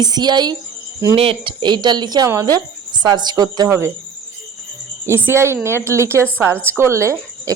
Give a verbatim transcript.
ECI net এইটা লিখে আমাদের সার্চ করতে হবে। ইসিআই নেট লিখে সার্চ করলে